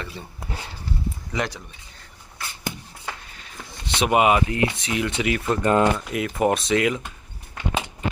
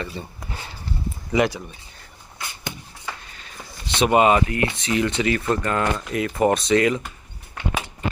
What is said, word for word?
ਸਕਦੇ ਹੋ। ਲੈ ਚੱਲ ਬਾਈ, ਸੁਭਾਅ ਦੀ ਸੀਲ ਸ਼ਰੀਫ ਗਾਂ ਇਹ ਫੋਰ ਸੇਲ।